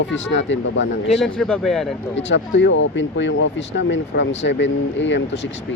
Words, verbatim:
Office natin, baba ng S M. Kailan sila babayaran to? It's up to you. Open po yung office namin from seven A M to six P